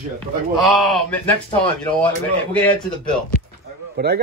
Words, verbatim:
Yeah, but I will. Oh, man, next time, you know what? We're going to add to the bill. But I got